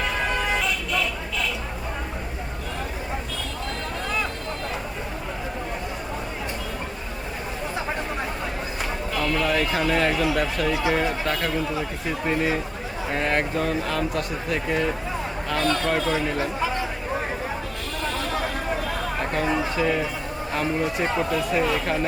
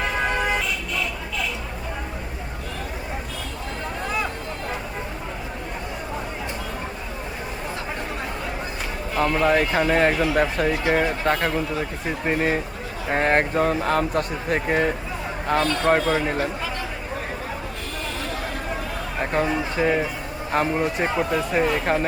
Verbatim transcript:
আমরা এখানে একজন ব্যবসায়ীকে টাকা গুনতে দেখেছি, তিনি একজন আম চাষি থেকে আম ক্রয় করে নিলেন। এখন সে আমগুলো চেক করতেছে। এখানে